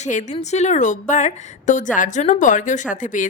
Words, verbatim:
সেদিন ছিল রোববার, তো যার জন্য বরকেও সাথে পেয়ে